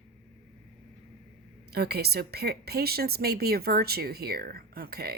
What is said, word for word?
Okay, so pa- patience may be a virtue here. Okay.